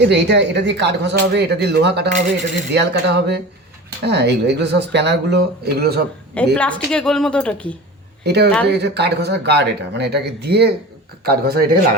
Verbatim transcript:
এই তো এটা এটা দিয়ে কাঠ ঘষা হবে, এটা দিয়ে লোহা কাটা হবে, এটা দিয়ে দেয়াল কাটা হবে। হ্যাঁ এগুলো এগুলো সব স্প্যানারগুলো এগুলো সব। এই প্লাস্টিকের গোল মতো ওটা কি? এটা এটা কাঠ ঘষার গার্ড, এটা মানে এটাকে দিয়ে কাঠ ঘষা এটাকে লাগা